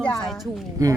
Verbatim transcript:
ต้มสายชู